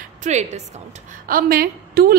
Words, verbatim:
Trade discount. अब मैं to